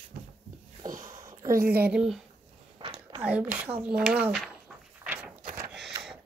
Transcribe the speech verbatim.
Gözlerim. Hayır, bir şablonu aldım.